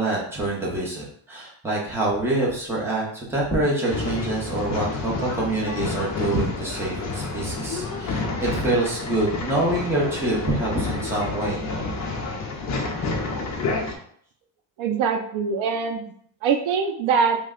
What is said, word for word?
plant during the visit, like how reefs react to temperature changes or what local communities are doing to save species. It feels good knowing your trip helps in some way. Exactly. And I think that